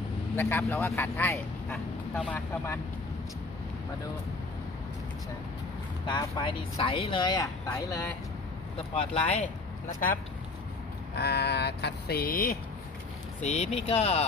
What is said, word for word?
นะครับเราก็ขัดให้อ่ะเข้ามาเข้ามามาดูตาไฟดีใสเลยอ่ะใสเลยสปอร์ตไลท์นะครับอ่าขัดสีสีนี่ก็